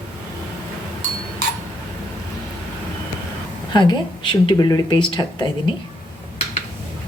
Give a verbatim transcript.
ಹಾಗೆ ಶುಂಠಿ ಬೆಳ್ಳುಳ್ಳಿ ಪೇಸ್ಟ್ ಹಾಕ್ತಾ ಇದ್ದೀನಿ.